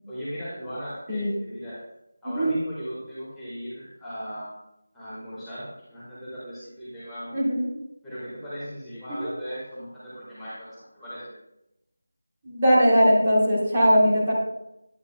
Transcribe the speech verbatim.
Oye, mira, Luana, Sí. este, mira, ahora Ujú, mismo yo tengo que ir a, a almorzar porque es bastante tardecito y tengo hambre. ujú, Pero ¿qué te parece si seguimos ujú. hablando de esto más tarde por llamada en WhatsApp? ¿Te parece? Dale, dale, entonces, chao, bonita tarde.